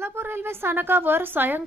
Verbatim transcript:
Kolhapur railway स्थानकावर सायंकाळी